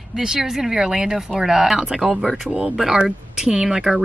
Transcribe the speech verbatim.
This year was gonna be Orlando, Florida. Now it's like all virtual, but our team, like our